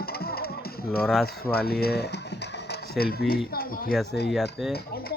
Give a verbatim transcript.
ল'ৰা ছোৱালীয়ে চেলফি উঠি আছে ইয়াতে।